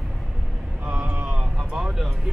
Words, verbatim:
Uh, about the